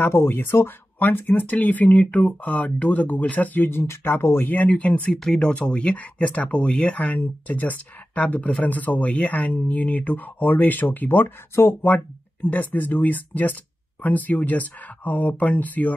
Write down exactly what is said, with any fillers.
tap over here. So once instantly, if you need to uh, do the Google search, you need to tap over here, and you can see three dots over here. Just tap over here and just tap the preferences over here, and you need to always show keyboard. So what does this do is just once you just uh, opens your